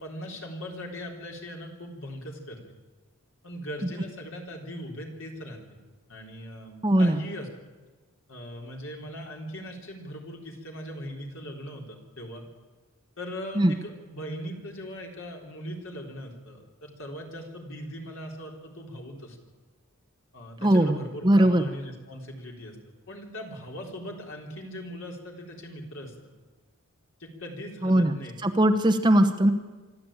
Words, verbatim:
पन्नास शंभर साठी आपल्याशी आहे ना खूप भंकस करते. पण गरजेला सगळ्यात आधी उभे तेच राहते आणि अ, हो ना. काहीही असो. अ, म्हणजे मला आणखीन असे भरपूर किस्से माझ्या बहिणीचं लग्न होतं तेव्हा. तर अ, हं. एक बहिणीचं जेव्हा एका मुलीचं लग्न असतं, तर सर्वात जास्त बिझी मला असं वाटतं तो भाऊच असतो. अ, हो, त्याच्याकडे भरपूर कामं बरोबर. आणि रिस्पॉन्सिबिलिटी असतात. पण त्या भावासोबत आणखीन जे मुलं असतात ते त्याचे मित्र असतात. जे कधीच हो हलत ना. नाहीत. सपोर्ट सिस्टम असतं.